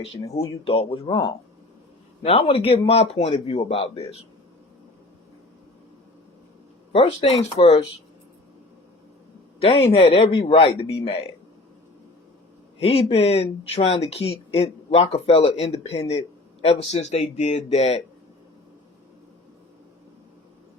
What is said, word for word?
and who you thought was wrong. Now, I want to give my point of view about this. First things first, Dame had every right to be mad. He's been trying to keep it, Rockefeller independent ever since they did that